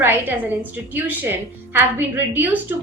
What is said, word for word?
right as an institution have been reduced to